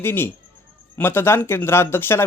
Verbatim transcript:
दिनी मतदान केंद्राध्यक्षाला